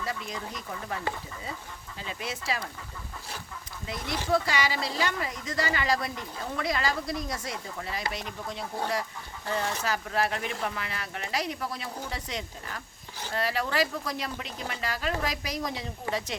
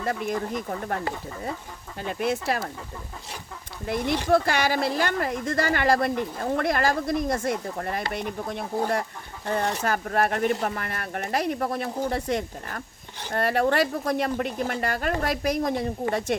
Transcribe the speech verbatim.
அப்படி இறுகி கொண்டு வந்துட்டுது, நல்ல பேஸ்ட்டாக வந்துட்டுது. இந்த இனிப்பு காரம் எல்லாம் இதுதான் அளவுண்டு இல்லை, உங்களுடைய அளவுக்கு நீங்கள் சேர்த்துக்கொள்ளலாம். இப்போ இனிப்பு கொஞ்சம் கூட சாப்பிட்றார்கள், விருப்பமான ஆக்கள்ண்டா இனிப்பை கொஞ்சம் கூட சேர்க்கலாம். அதில் உரைப்பு கொஞ்சம் பிடிக்குமெண்டாக்கள் உரைப்பையும் கொஞ்சம் கூட சேர்த்து